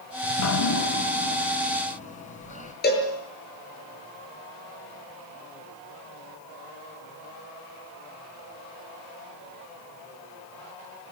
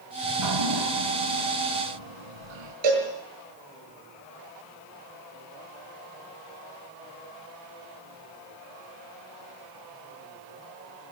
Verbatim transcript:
(no speech)